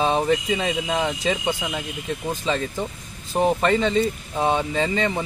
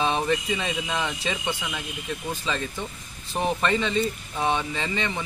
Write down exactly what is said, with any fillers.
ವ್ಯಕ್ತಿನ ಇದನ್ನ ಚೇರ್ಪರ್ಸನ್ ಆಗಿ ಇದಕ್ಕೆ ಕೂರಿಸಲಾಗಿತ್ತು. ಸೊ ಫೈನಲಿ ನಿನ್ನೆ